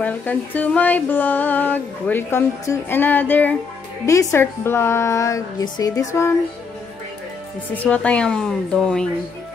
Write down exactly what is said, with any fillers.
Welcome to my vlog. Welcome to another dessert vlog. You see this one? This is what I am doing.